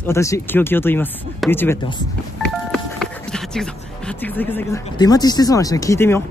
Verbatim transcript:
私、キヨキヨと言います。YouTube やってます。あっち行くぞ。あっち行くぞ、行くぞ、行くぞ。出待ちしてそうな人に聞いてみよう。